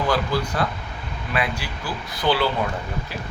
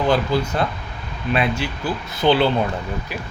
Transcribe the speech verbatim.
वर्लपूलचा magic cook solo model. Okay.